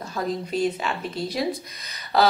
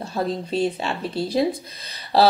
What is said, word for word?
the Hugging Face applications. Uh,